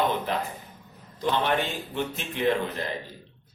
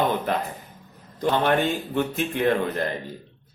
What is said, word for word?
होता है तो हमारी गुत्थी क्लियर हो जाएगी।